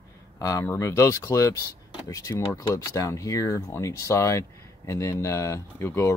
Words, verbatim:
Um, remove those clips. There's two more clips down here on each side, and then uh, you'll go